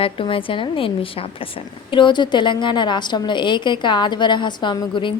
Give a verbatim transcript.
Back to my channel. నేను మీ షా ప్రసన్న. ఈరోజు తెలంగాణ రాష్ట్రంలో ఏకైక ఆదివరాహ స్వామి గురించి